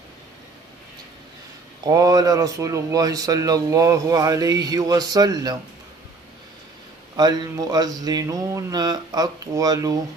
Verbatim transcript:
قال رسول الله صلى الله عليه وسلم المؤذنون أطول